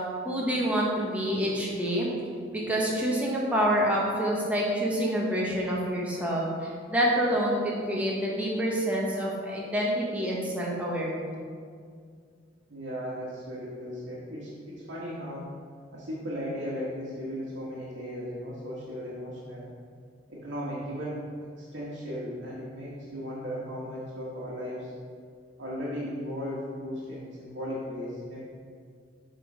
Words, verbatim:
who they want to be each day, because choosing a power up feels like choosing a version of yourself that alone could create a deeper sense of identity and self awareness. Yeah, that's very well said. It's it's funny how a simple idea like this reveals so many layers, you know, social, emotional, economic, even existential, and it makes you wonder how much of our lives already involve ghosts in symbolic ways. Yet